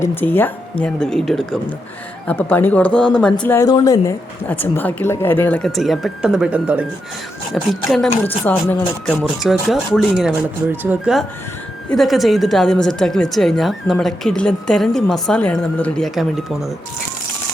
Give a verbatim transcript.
ചെയ്യുക, ഞാനത് വീഡിയോ എടുക്കുന്നു. അപ്പോൾ പണി കൊടുത്തതെന്ന് മനസ്സിലായതുകൊണ്ട് തന്നെ അച്ഛൻ ബാക്കിയുള്ള കാര്യങ്ങളൊക്കെ ചെയ്യാൻ പെട്ടെന്ന് പെട്ടെന്ന് തുടങ്ങി. അപ്പോൾ ഇക്കണ്ട മുറിച്ച സാധനങ്ങളൊക്കെ മുറിച്ച് വെക്കുക, പുളി ഇങ്ങനെ വെള്ളത്തിലൊഴിച്ച് വെക്കുക. ഇതൊക്കെ ചെയ്തിട്ട് ആദ്യം സെറ്റാക്കി വെച്ച് കഴിഞ്ഞാൽ നമ്മുടെ കിടിലൻ തെരണ്ടി മസാലയാണ് നമ്മൾ റെഡിയാക്കാൻ വേണ്ടി പോകുന്നത്.